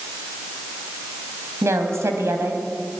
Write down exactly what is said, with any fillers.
"No," said the other.